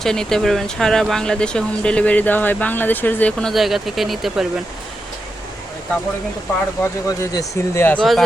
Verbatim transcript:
নিতে পারবেন। সারা বাংলাদেশে হোম ডেলিভারি দেওয়া হয়, বাংলাদেশের যে কোনো জায়গা থেকে নিতে পারবেন। কাপড়ে কিন্তু পাড় গজে গজে যে সিল দেয়া আছে।